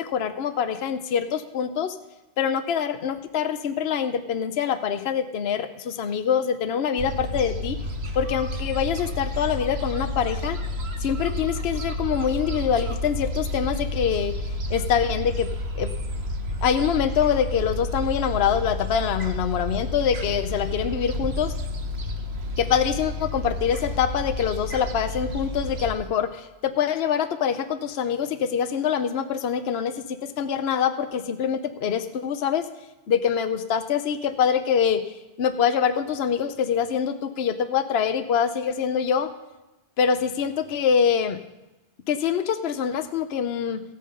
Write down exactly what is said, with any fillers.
mejorar como pareja en ciertos puntos, pero no quedar, no quitar siempre la independencia de la pareja, de tener sus amigos, de tener una vida aparte de ti, porque aunque vayas a estar toda la vida con una pareja, siempre tienes que ser como muy individualista en ciertos temas, de que está bien, de que eh, hay un momento de que los dos están muy enamorados, la etapa del enamoramiento, de que se la quieren vivir juntos. Qué padrísimo compartir esa etapa de que los dos se la pasen juntos, de que a lo mejor te puedes llevar a tu pareja con tus amigos y que sigas siendo la misma persona y que no necesites cambiar nada porque simplemente eres tú, ¿sabes? De que me gustaste así, qué padre que me puedas llevar con tus amigos, que sigas siendo tú, que yo te pueda traer y pueda seguir siendo yo. Pero sí siento que, que sí hay muchas personas como que... Mmm,